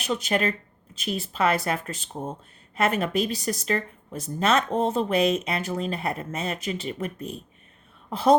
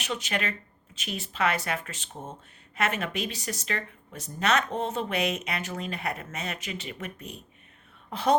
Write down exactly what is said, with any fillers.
cheddar cheese pies after school. Having a baby sister was not all the way Angelina had imagined it would be. A whole